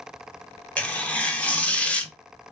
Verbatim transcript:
(no speech)